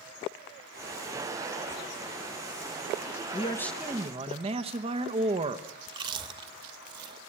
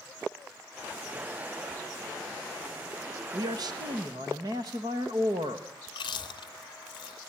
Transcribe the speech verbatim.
We are standing on a massive iron ore.